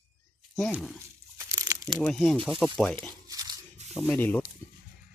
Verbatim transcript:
แห้งเรียกว่าแห้งเขาก็ปล่อยก็ไม่ได้ลด